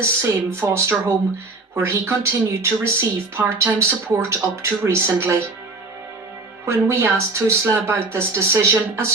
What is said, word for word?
the same foster home, where he continued to receive part-time support up to recently. When we asked Tusla about this decision, a